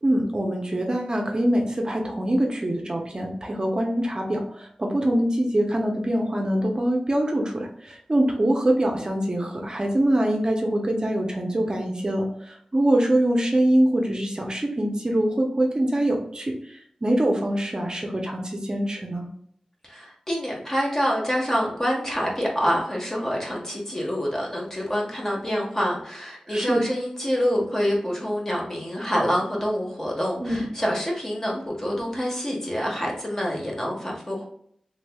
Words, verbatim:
嗯，我们觉得啊，可以每次拍同一个区域的照片，配合观察表，把不同的季节看到的变化呢都标标注出来，用图和表相结合，孩子们啊应该就会更加有成就感一些了。如果说用声音或者是小视频记录，会不会更加有趣？哪种方式啊适合长期坚持呢？定点拍照加上观察表啊，很适合长期记录的，能直观看到变化。你就是，用声音记录可以补充鸟鸣、海浪和动物活动，嗯。小视频能捕捉动态细节，孩子们也能反复